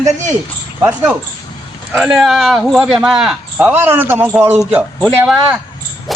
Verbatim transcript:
અંકલજી બસ કહું અલે હું હવે એમાં હવારો ને તમે ખોળું કયો હું લેવા